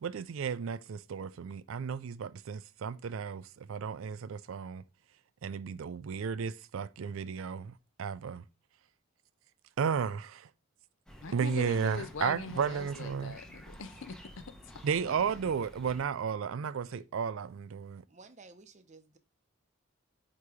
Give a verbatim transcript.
What does he have next in store for me? I know he's about to send something else if I don't answer this phone. And it'd be the weirdest fucking video ever. Uh, but yeah, I run into it. They all do it. Well, not all of them. I'm not going to say all of them do it. One day we should just